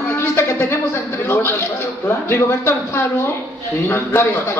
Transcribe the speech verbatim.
La lista que tenemos entre los mariachis. Rigoberto Alfaro. Sí. Está bien, está bien.